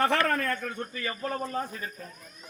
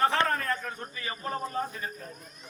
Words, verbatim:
மகாராணி ஆக்கள் சுற்றி எவ்வளவெல்லாம் செய்திருக்காங்க.